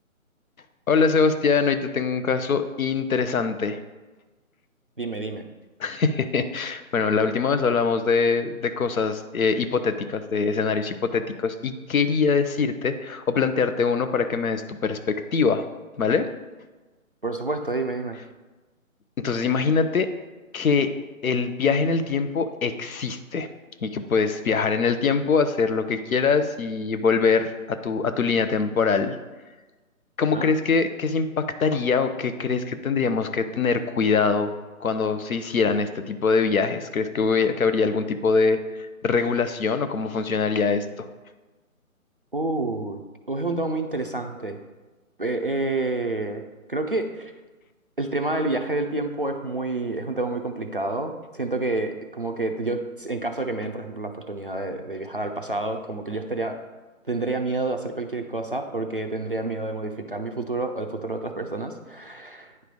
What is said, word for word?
Hola Sebastián, hoy te tengo un caso interesante. Dime, dime. Bueno, la última vez hablamos de, de cosas eh, hipotéticas, de escenarios hipotéticos, y quería decirte o plantearte uno para que me des tu perspectiva, ¿vale? Por supuesto, dime, dime. Entonces imagínate que el viaje en el tiempo existe y que puedes viajar en el tiempo, hacer lo que quieras y volver a tu, a tu línea temporal. ¿Cómo Ajá. crees que, que se impactaría o qué crees que tendríamos que tener cuidado cuando se hicieran este tipo de viajes? ¿Crees que, hubiera- que habría algún tipo de regulación o cómo funcionaría esto? Uh, es un tema muy interesante. Eh, eh, creo que el tema del viaje del tiempo es muy, es un tema muy complicado. Siento que como que yo, en caso de que me den, por ejemplo, la oportunidad de, de viajar al pasado, como que yo estaría, tendría miedo de hacer cualquier cosa porque tendría miedo de modificar mi futuro o el futuro de otras personas.